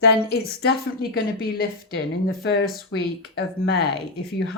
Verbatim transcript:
then it's definitely going to be lifting in the first week of May if you